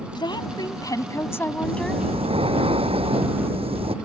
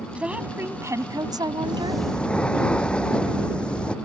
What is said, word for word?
Do they have green petticoats, I wonder?